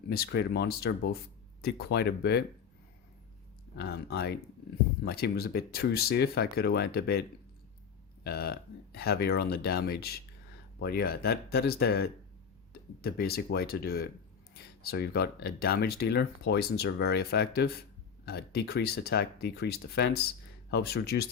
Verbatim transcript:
Miscreated Monster both did quite a bit. Um, I my team was a bit too safe. I could have went a bit uh, heavier on the damage, but yeah, that that is the the basic way to do it. So you've got a damage dealer. Poisons are very effective. Uh, decreased attack, decreased defense, helps reduce